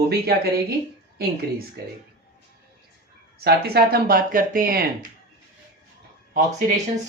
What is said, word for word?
वो भी क्या करेगी, इंक्रीज करेगी। साथ ही साथ हम बात करते हैं ऑक्सीडेशन